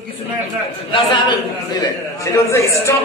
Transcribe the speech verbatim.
কিছু না আমরা রাজা আমি সেটা হচ্ছে স্টক